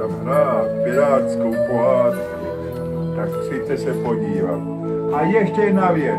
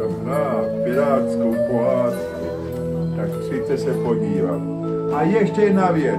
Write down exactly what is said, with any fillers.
Hra pirátskou pohádku, tak přijďte se podívat. A ještě jedna věc.